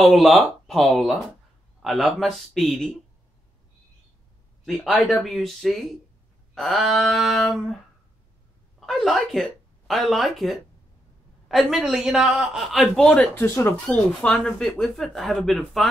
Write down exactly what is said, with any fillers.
Paula, Paula. I love my Speedy. The I W C, um, I like it. I like it. Admittedly, you know, I, I bought it to sort of pull fun a bit with it, have a bit of fun.